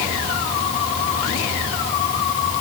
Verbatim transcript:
(no speech)